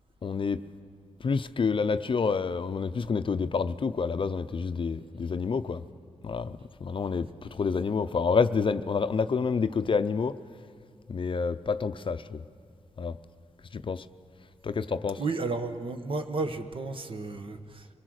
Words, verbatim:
On est plus que la nature, euh, on est plus qu'on était au départ du tout, quoi. À la base, on était juste des, des animaux, quoi. Voilà. Maintenant, on est plus trop des animaux. Enfin, on reste des animaux. On a quand même des côtés animaux, mais euh, pas tant que ça, je trouve. Voilà. Qu'est-ce que tu penses? Toi, qu'est-ce que tu en penses? Oui, alors moi, moi je pense. Euh...